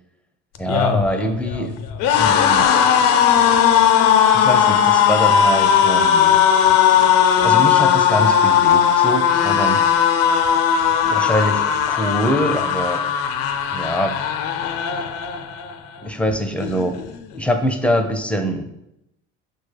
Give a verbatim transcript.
Ja, ja, aber irgendwie. Ja. Ich weiß nicht, das war dann halt. Ähm, also mich hat das gar nicht bewegt, so, war dann wahrscheinlich cool, aber ja. Ich weiß nicht, also ich habe mich da ein bisschen